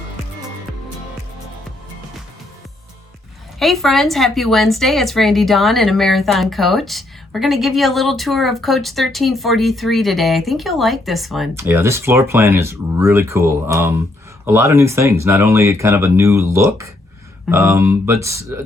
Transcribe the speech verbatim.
Hey friends, happy Wednesday. It's Randy Dawn and a marathon coach. We're going to give you a little tour of Coach thirteen forty-three today. I think you'll like this one. Yeah, this floor plan is really cool. Um, a lot of new things, not only kind of a new look, mm-hmm. um, but